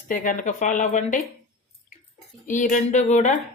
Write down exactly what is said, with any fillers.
నచ్చితే కనుక ఫాలో అవ్వండి. ఈ రెండు కూడా